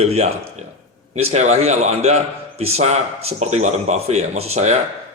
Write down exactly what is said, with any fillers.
miliar. Ya. Ini sekali lagi kalau Anda bisa seperti Warren Buffett ya, maksud saya